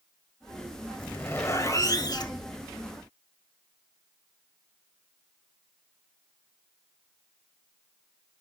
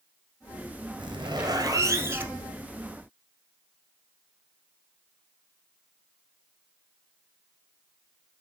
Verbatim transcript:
(no speech)